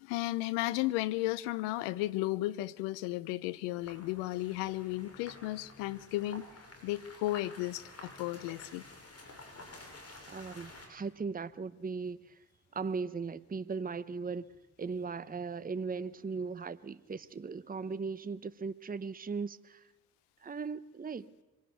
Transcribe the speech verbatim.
And imagine twenty years from now, every global festival celebrated here like Diwali, Halloween, Christmas, Thanksgiving, they coexist effortlessly. Um, I think that would be amazing. Like people might even invi- uh, invent new hybrid festival combination, different traditions, and like